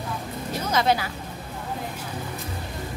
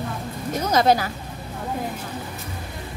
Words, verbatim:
Iku nggak pernah.